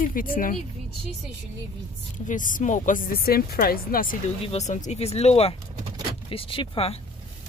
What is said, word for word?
Leave it now. Leave it. She said she leave it. If it's small, because it's the same price. Now see they'll give us something. If it's lower, if it's cheaper,